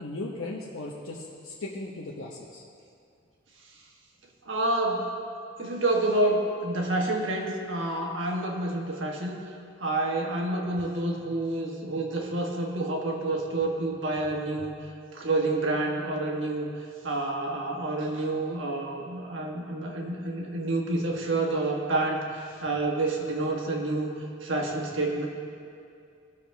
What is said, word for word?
new trends or just sticking to the classics? Uh, if you talk about the fashion trends, uh, I'm not much into fashion. I I'm not one of those who is who is the first one to hop onto a store to buy a new clothing brand or a new uh, uh, or a new uh, um, um, a, a- a new piece of shirt or a pant uh, which denotes a new fashion statement.